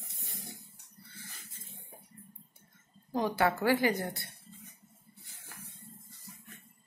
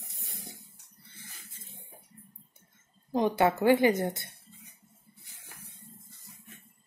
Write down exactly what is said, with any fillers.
Вот так выглядит.